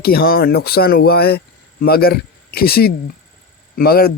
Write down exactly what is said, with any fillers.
कि हाँ नुकसान हुआ है, मगर किसी मगर